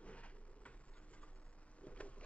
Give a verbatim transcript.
(no speech)